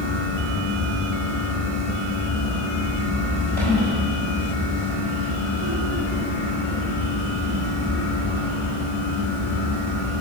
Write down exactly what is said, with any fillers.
(no speech)